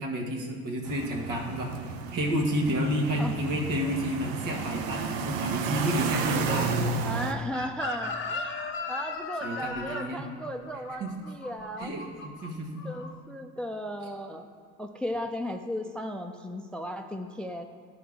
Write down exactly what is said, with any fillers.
那没有提示，我就直接讲答案吧。黑乌鸡比较厉害，因为黑乌鸡能下白蛋，乌鸡不能下黑蛋。啊哈哈！啊，这个我小时候有看过，这我忘记了。就是的。OK 啦，这样还是算我们平手啊，今天。